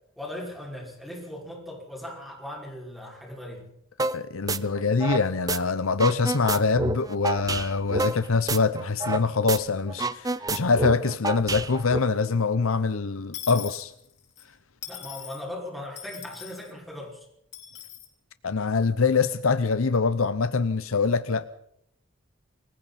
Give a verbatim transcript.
واقعد الف حوالين نفسي، الف واتنطط وازعق واعمل حاجات غريبه. للدرجه دي يعني انا انا ما اقدرش اسمع راب واذاكر في نفس الوقت، بحس ان انا خلاص انا مش مش عارف اركز في اللي انا بذاكره، فاهم؟ انا لازم اقوم اعمل ارقص. لا ما هو انا برضه ما انا محتاج عشان اذاكر محتاج ارقص. انا البلاي ليست بتاعتي غريبه برضه عامه، مش هقول لك لا.